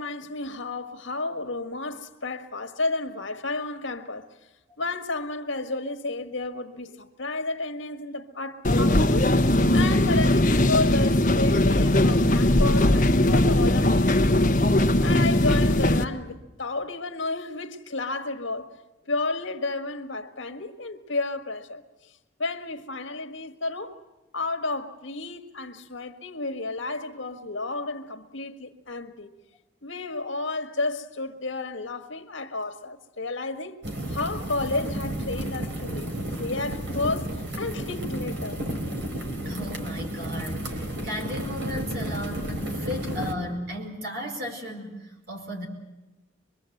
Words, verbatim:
Reminds me of how rumors spread faster than Wi-Fi on campus. Once someone casually said there would be surprise attendance in the park afternoon, and suddenly people were spreading from campus and it was all about it. And I joined the run without even knowing which class it was, purely driven by panic and peer pressure. When we finally reached the room, out of breath and sweating, we realized it was locked and completely empty. We all just stood there and laughing at ourselves, realizing how college had trained us to react first and think later. Oh my god. Candid moments alone would fit an entire session of a